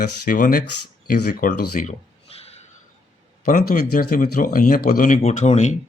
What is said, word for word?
Seven x is equal to zero. પરંતુ વિદ્યાર્થી મિત્રો, અહીંયા પદોની ગોઠવણી